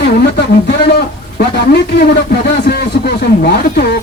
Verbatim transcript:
ఉన్నత విద్యలలో వాటన్నిటిని కూడా ప్రజా శ్రేయస్సు కోసం వాడుతూ